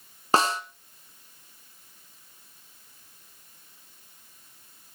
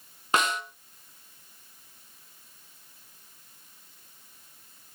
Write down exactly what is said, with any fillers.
(no speech)